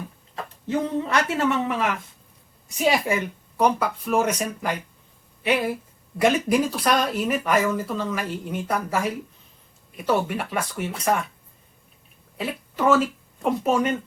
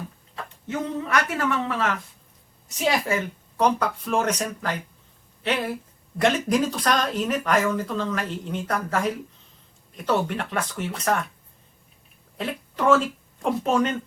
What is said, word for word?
yung atin namang mga C F L, compact fluorescent light, eh, galit din ito sa init. Ayaw nito nang naiinitan dahil ito, binaklas ko yung isa. Electronic component